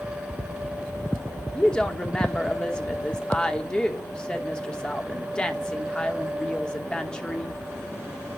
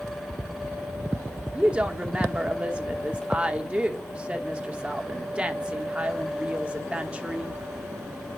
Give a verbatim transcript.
You don't remember Elizabeth as I do, said Mister Salvin, dancing Highland reels adventuring.